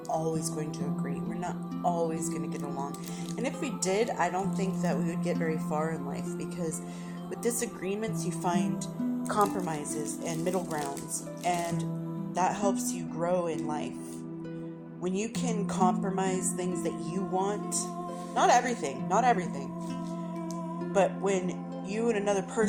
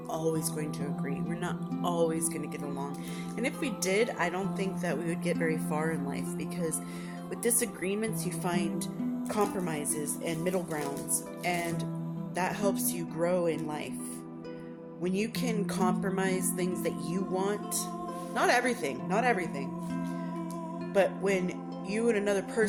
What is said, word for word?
always going to agree. We're not always going to get along. And if we did, I don't think that we would get very far in life, because with disagreements, you find compromises and middle grounds, and that helps you grow in life. When you can compromise things that you want, not everything, not everything, but when you and another person